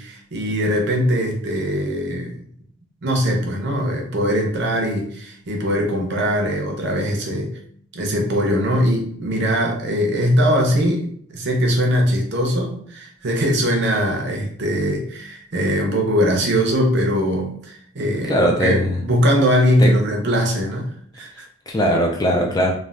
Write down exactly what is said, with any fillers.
y de repente, este, no sé, pues, ¿no? Eh, poder entrar y, y poder comprar eh, otra vez ese, ese pollo, ¿no? Y mira, eh, he estado así, sé que suena chistoso, sé que suena, este, eh, un poco gracioso, pero eh, Claro, eh, te, buscando a alguien que lo te, reemplace, ¿no? claro, claro, claro.